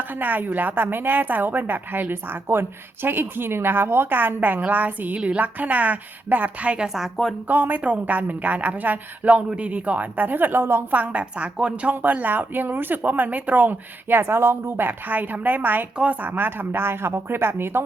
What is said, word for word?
คนาอยู่แล้วแต่ไม่แน่ใจว่าเป็นแบบไทยหรือสากลเช็คอีกทีนึงนะคะเพราะว่าการแบ่งราศีหรือลัคนาแบบไทยกับสากลก็ไม่ตรงกันเหมือนกันเพราะฉะนั้นลองดูดีๆก่อนแต่ถ้าเกิดเราลองฟังแบบสากลช่องเปิ้ลแล้วยังรู้สึกว่ามันไม่ตรงอยากจะลองดูแบบไทยทำได้ไหมก็สามารถทำได้ค่ะเพราะคลิปแบบนี้ต้อง